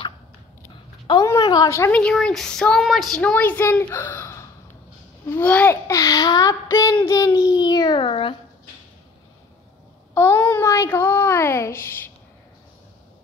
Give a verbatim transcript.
Oh my gosh, I've been hearing so much noise and what happened in here? Oh my gosh.